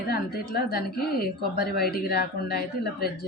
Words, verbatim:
అయితే అంతే ఇట్లా దానికి కొబ్బరి బయటికి రాకుండా అయితే ఇలా ప్రెస్